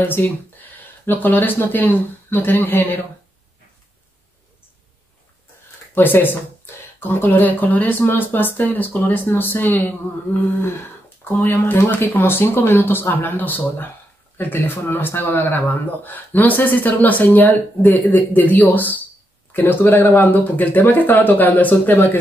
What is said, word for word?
Sí, los colores no tienen, no tienen género. Pues eso, con colores, colores más pasteles, colores no sé, ¿cómo llamar? Tengo aquí como cinco minutos hablando sola. El teléfono no estaba grabando. No sé si era una señal de, de, de Dios que no estuviera grabando, porque el tema que estaba tocando es un tema que